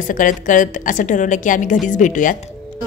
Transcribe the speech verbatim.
असं करत करत असं ठरवलं की आम्ही घरीच भेटूयात.